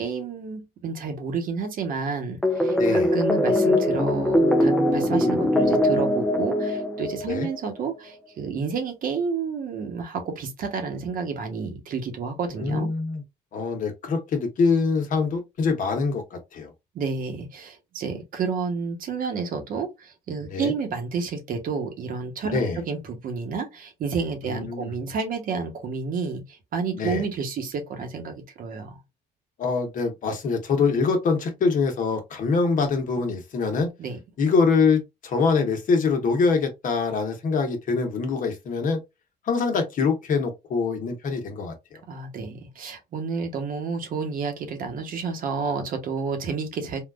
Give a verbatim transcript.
게임은 잘 모르긴 하지만 네. 가끔은 말씀 들어 다 말씀하시는 것도 이제 들어보고 또 이제 네. 살면서도 그 '인생이 게임하고 비슷하다.'라는 생각이 많이 들기도 하거든요. 음. 어 네. 그렇게 느끼는 사람도 굉장히 많은 것 같아요. 네. 이제 그런 측면에서도 그 네. 게임을 만드실 때도 이런 네. 철학적인 부분이나 인생에 대한 음. 고민, 삶에 대한 고민이 많이 도움이 네. 될 수 있을 거란 생각이 들어요. 어 네 맞습니다. 저도 읽었던 책들 중에서 감명받은 부분이 있으면은 네. '이거를 저만의 메시지로 녹여야겠다.'라는 생각이 드는 문구가 있으면은 항상 다 기록해 놓고 있는 편이 된 것 같아요. 아 네. 오늘 너무 좋은 이야기를 나눠 주셔서 저도 재미있게 잘